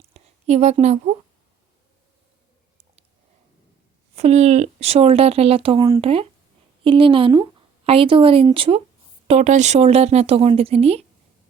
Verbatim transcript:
ಇವಾಗ ನಾವು full shoulder ಎಲ್ಲ ತೊಗೊಂಡ್ರೆ ಇಲ್ಲಿ ನಾನು ಐದೂವರೆ ಇಂಚು ಟೋಟಲ್ ಶೋಲ್ಡರ್ನ ತೊಗೊಂಡಿದ್ದೀನಿ.